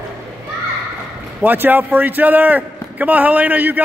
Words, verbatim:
Watch out for each other. Come on, Helena, you got